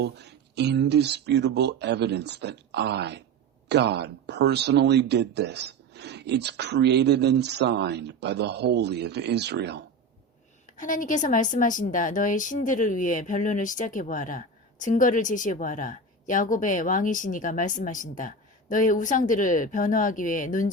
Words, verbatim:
indisputable evidence that I, God, personally did this. It's created and signed by the Holy of Israel. 하나님께서 말씀하신다. 너의 신들을 위해 변론을 시작해보아라. 증거를 제시해보아라. 야곱의 왕이신 이가 말씀하신다. 너의 우상들을 변호하기 위해 논